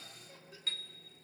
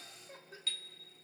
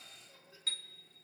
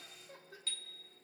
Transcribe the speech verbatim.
(no speech)